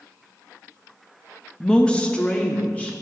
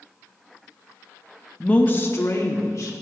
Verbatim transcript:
Most strange.